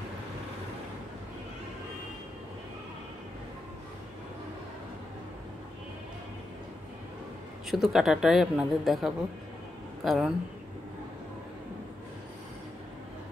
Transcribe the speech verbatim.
শুধু কাটাটাই আপনাদের দেখাবো, কারণ